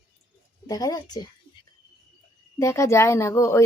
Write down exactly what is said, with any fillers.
দেখা যাচ্ছে? দেখা যায় না গো। ওই